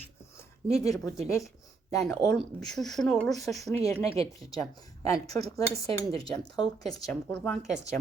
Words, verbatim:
Nedir bu dilek? Yani ol, şu şunu olursa şunu yerine getireceğim. Yani çocukları sevindireceğim. Tavuk keseceğim, kurban keseceğim.